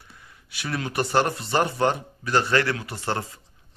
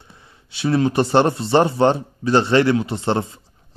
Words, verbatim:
Şimdi mutasarrıf zarf var. Bir de gayri mutasarrıf